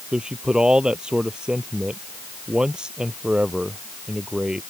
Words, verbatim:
So she put all that sort of sentiment once and forever in a grave.